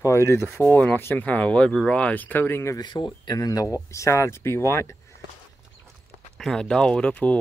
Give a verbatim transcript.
Probably do the floor in like some kind of rubberized coating of the sort, and then the sides be white. I dolled up a little